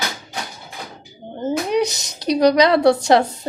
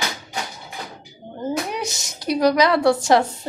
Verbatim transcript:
ইস, কিভাবে আদর ছাড়ছে।